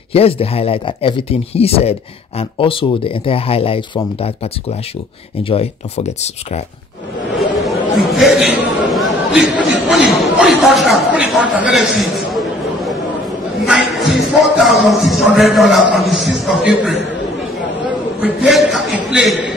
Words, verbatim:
Here's the highlight and everything he said, and also the entire highlight from that particular show. Enjoy. Don't forget to subscribe. You get it. Please put it, put it, put it contract, put it contract, let us see it. ninety-four thousand six hundred dollars on the sixth of April. We paid a plane